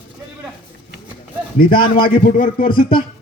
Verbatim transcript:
ನಿಧಾನವಾಗಿ ಫುಟ್ವರ್ಕ್ ತೋರಿಸುತ್ತಾ